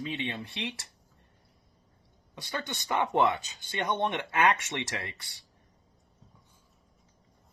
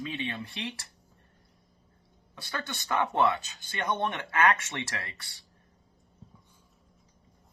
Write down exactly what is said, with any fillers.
medium heat. Let's start the stopwatch, see how long it actually takes